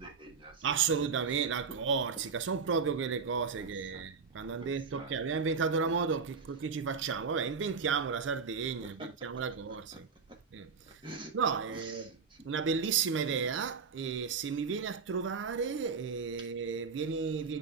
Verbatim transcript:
Sveglia, sì. Assolutamente, la Corsica, sono proprio quelle cose che quando hanno detto ok, abbiamo Esatto. inventato la moto, che, che ci facciamo? Vabbè, inventiamo la Sardegna, inventiamo la Corsica. Eh. No, è una bellissima idea e se mi vieni a trovare, eh, vieni, vieni